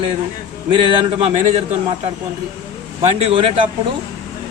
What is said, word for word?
లేదు, మీరు ఏదైనా మా మేనేజర్తో మాట్లాడుకోండి. బండి కొనేటప్పుడు